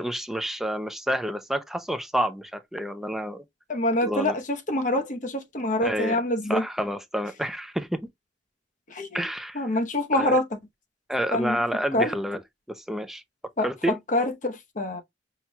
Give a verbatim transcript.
مش مش مش سهل، بس أنا كنت حاسّه مش صعب مش عارف ليه والّا أنا ما أنا طلع ظالم. شُفت مهاراتي، أنت شُفت مهاراتي هي أيوه عاملة إزاي. صح خلاص تمام. أمّا نشوف طيب مهاراتك. آآ أنا استنى على قدّي فكّرت خلّي بالِك، بس ماشي، ف فكّرتِ؟ فكّرت في